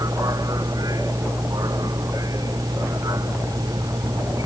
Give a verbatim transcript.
(no speech)